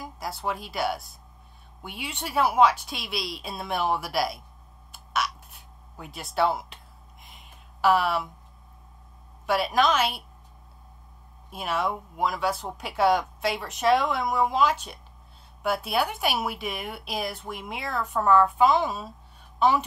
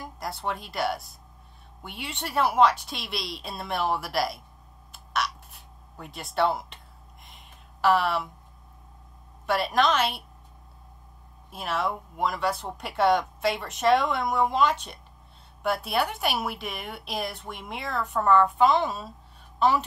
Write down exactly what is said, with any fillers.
that's what he does. We usually don't watch T V in the middle of the day. I, we just don't. Um, but at night, you know, one of us will pick a favorite show and we'll watch it. But the other thing we do is we mirror from our phone onto